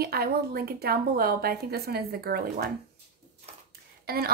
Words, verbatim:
I will link it down below, but I think this one is the girly one. And then